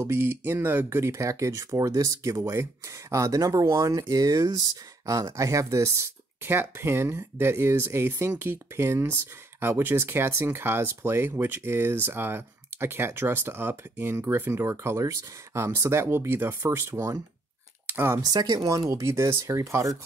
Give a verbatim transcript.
will be in the goodie package for this giveaway. Uh, the number one is, uh, I have this cat pin that is a ThinkGeek Pins, uh, which is Cats in Cosplay, which is uh, a cat dressed up in Gryffindor colors. Um, so that will be the first one. Um, second one will be this Harry Potter